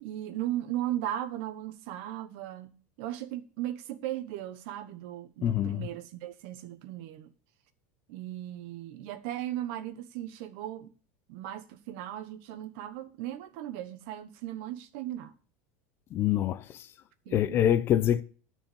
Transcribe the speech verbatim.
e não, não andava, não avançava. Eu acho que ele meio que se perdeu, sabe, do, do Uhum. primeiro, assim, da essência do primeiro. E, e até meu marido, assim, chegou mais pro final, a gente já não tava nem aguentando ver, a gente saiu do cinema antes de terminar. Nossa. E É, é, quer dizer,